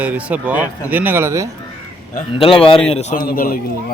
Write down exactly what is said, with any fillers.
ரிஷபா இது என்ன கலரு? இதெல்லாம் பாருங்க ரிஷப் இந்த